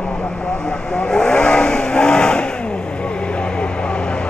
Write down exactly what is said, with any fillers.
(no speech)